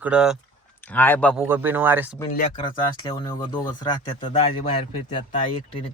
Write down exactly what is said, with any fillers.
इकडं आई बाप उगं बिनवारीस बिन लेकराचं असल्यावर उगं दोघंच राहतात. दाजी बाहेर फिरतात, ताई एकटीने